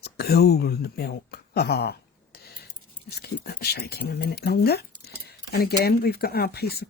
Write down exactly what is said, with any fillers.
It's cold milk. Haha. Let's keep that shaking a minute longer. And again, we've got our piece of